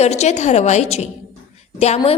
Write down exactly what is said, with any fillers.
चर्चेत हरवायची. त्यामुळे